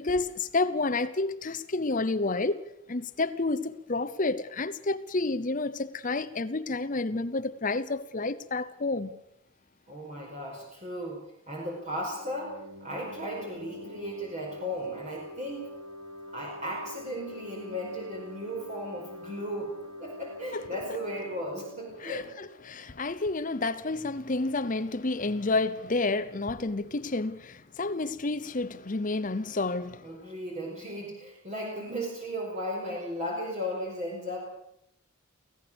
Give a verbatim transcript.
Because step one, I think Tuscany olive oil, and step two is the profit, and step three, you know, it's a cry every time I remember the price of flights back home. Oh my gosh, true. And the pasta, I tried to recreate it at home, and I think I accidentally invented a new form of glue. That's the way it was. I think, you know, that's why some things are meant to be enjoyed there, not in the kitchen. Some mysteries should remain unsolved. Agreed, agreed. Like the mystery of why my luggage always ends up